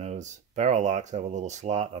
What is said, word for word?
Those barrel locks have a little slot